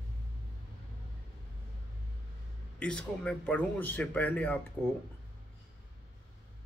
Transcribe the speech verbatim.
इसको मैं पढ़ूं उससे पहले आपको